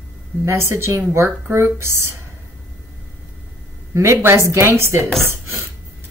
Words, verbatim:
Messaging work groups. Midwest Gangsters.